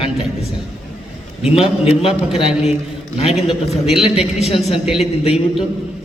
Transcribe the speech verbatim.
ಕಾಣ್ತಾ ಇದೆ ಸರ್. ನಿಮ್ಮ ನಿರ್ಮಾಪಕರಾಗಲಿ, ನಾಗೇಂದ್ರ ಪ್ರಸಾದ್ ಎಲ್ಲ ಟೆಕ್ನಿಷಿಯನ್ಸ್ ಅಂತೇಳಿ ದಯವಿಟ್ಟು